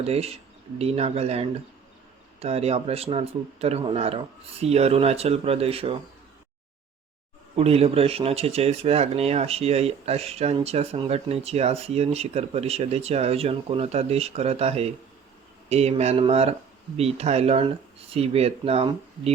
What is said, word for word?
प्रदेश, D Nagaland. तर या प्रश्नाचं उत्तर होणार सी अरुणाचल प्रदेश. पुढील प्रश्न, छेचाळीसव्या आग्नेय आशियाई राष्ट्रांच्या संघटनेची आसियन शिखर परिषदेचे आयोजन कोणता देश करत आहे? ए म्यानमार, बी थायलंड, सी व्हिएतनाम, डी